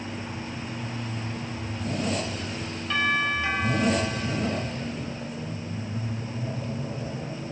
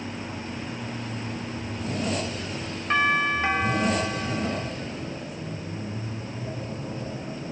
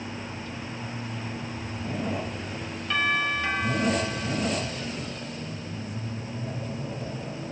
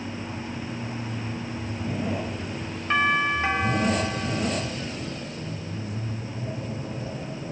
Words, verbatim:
(no speech)